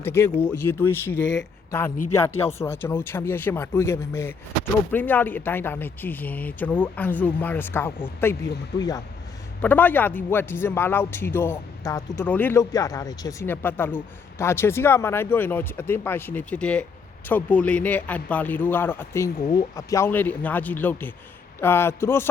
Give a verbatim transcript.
တကယ်ကိုအရေးသွေးရှိတဲ့ဒါနီးပြတယောက်ဆိုတာကျွန်တော်တို့ championship မှာတွေးခဲ့ပေမဲ့ကျွန်တော် Premier League အတိုင်းအတာနဲ့ကြည့်ရင်ကျွန်တော်တို့ Enzo Maresca ကိုတိတ်ပြီးတော့မတွေ့ရဘူးပထမရာသီဘွဲဒီဇင်ဘာလောက်ထိတော့ဒါသူတော်တော်လေးလုတ်ပြထားတယ် Chelsea နဲ့ပတ်သက်လို့ဒါ Chelsea ကမှန်တိုင်းပြောရင်တော့အသင်းပိုင်ရှင်တွေဖြစ်တဲ့ Topoli နဲ့ Adbali တို့ကတော့အသင်းကိုအပြောင်းလဲတွေအများကြီးလုပ်တယ်အာသူတို့